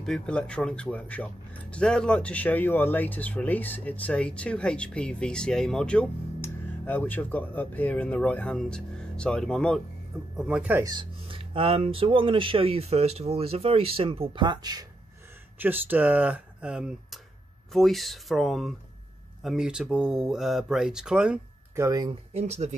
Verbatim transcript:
Boop Electronics Workshop. Today I'd like to show you our latest release. It's a two H P V C A module, uh, which I've got up here in the right hand side of my mod of my case. Um, so what I'm going to show you first of all is a very simple patch, just uh, um, voice from a mutable uh, Braids clone going into the V